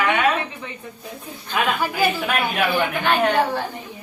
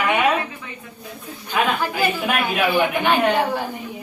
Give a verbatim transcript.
इतना गिरा हुआ नहीं है।